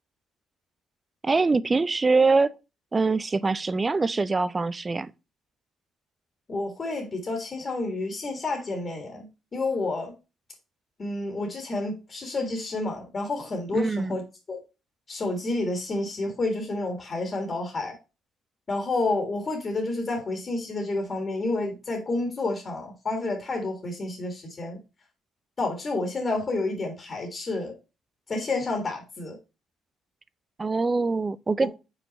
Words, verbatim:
哎，你平时嗯喜欢什么样的社交方式呀？我会比较倾向于线下见面耶，因为我，嗯，我之前是设计师嘛，然后很多时候嗯手机里的信息会就是那种排山倒海，然后我会觉得就是在回信息的这个方面，因为在工作上花费了太多回信息的时间，导致我现在会有一点排斥在线上打字。哦，我跟